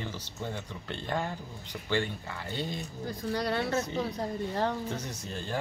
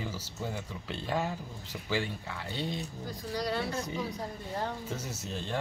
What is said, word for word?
los puede atropellar o se pueden caer. Es una gran sí. responsabilidad. Entonces, si allá